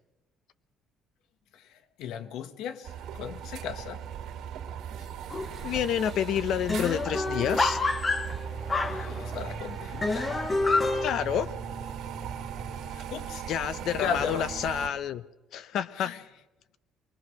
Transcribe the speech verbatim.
¿El Angustias? ¿Cuándo se casa? ¿Vienen a pedirla dentro de tres días? ¿Estará contento? Claro. Ups, ya has derramado la sal.